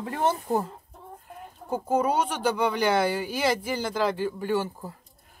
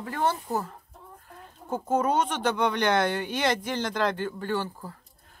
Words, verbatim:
Бленку, кукурузу добавляю и отдельно дробленку.